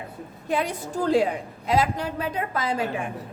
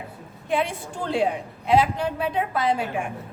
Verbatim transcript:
Here is two layer, arachnoid matter, pia matter.